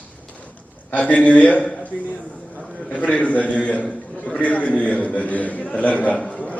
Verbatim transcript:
Happy new year. எப்படி இருக்கு new year? எப்படி இருக்கு நியூ இயர்? நல்லா இருக்கா?